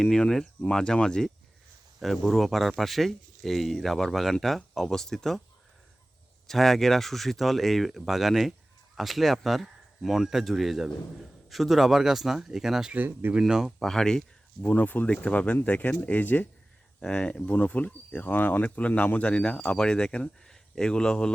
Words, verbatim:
ইউনিয়নের মাঝামাঝি বড়ুয়াপাড়ার পাশেই এই রাবার বাগানটা অবস্থিত। ছায়া ঘেরা সুশীতল এই বাগানে আসলে আপনার মনটা জুড়িয়ে যাবে। শুধু রাবার গাছ না, এখানে আসলে বিভিন্ন পাহাড়ি বনফুল দেখতে পাবেন। দেখেন এই যে বনফুল, অনেক ফুলের নামও জানি না। আবার এই দেখেন এগুলো হলো